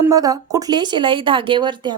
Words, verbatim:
बघा कुठलीही शिलाई धागेवरती